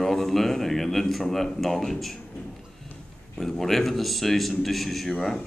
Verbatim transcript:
on and learning, and then from that knowledge, with whatever the seasoned dishes you are,